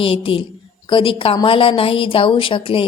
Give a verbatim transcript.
येतील. कधी कामाला नाही जाऊ शकले